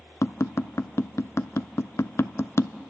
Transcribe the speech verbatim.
(no speech)